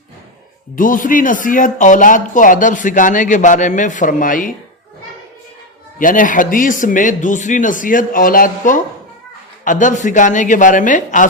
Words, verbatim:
दूसरी नसीहत औलाद को अदब सिखाने के बारे में फरमाई, यानी हदीस में दूसरी नसीहत औलाद को अदब सिखाने के बारे में